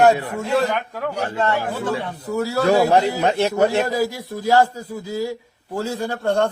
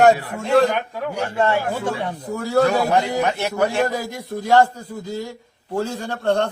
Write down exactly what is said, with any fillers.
સૂર્યોદયથી સૂર્યાસ્ત સુધી પોલીસ અને પ્રશાસન